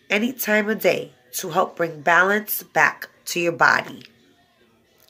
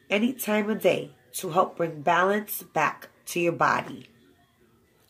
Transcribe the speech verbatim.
any time of day to help bring balance back to your body.